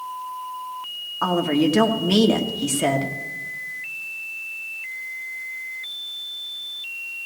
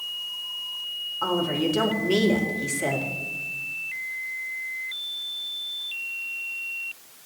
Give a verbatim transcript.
Oliver, you don't mean it, he said.